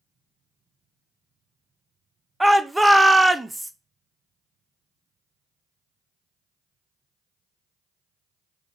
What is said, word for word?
Advance!